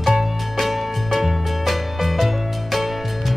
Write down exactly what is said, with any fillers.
(no speech)